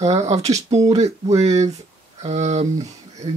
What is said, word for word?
Uh, I've just bored it with um,